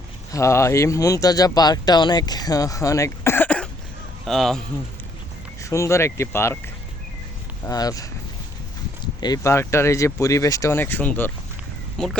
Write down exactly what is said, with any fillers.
এই মুনতাজা পার্কটা অনেক অনেক সুন্দর একটি পার্ক। আর এই পার্কটার এই যে পরিবেশটা অনেক সুন্দর।